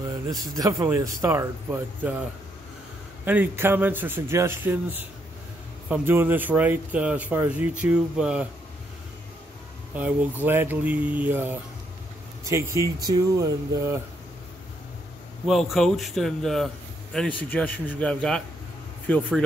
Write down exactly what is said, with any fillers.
Uh, this is definitely a start, but uh, any comments or suggestions? If I'm doing this right uh, as far as YouTube, uh, I will gladly uh, take heed to, and uh, well coached, and uh, any suggestions you guys got, feel free to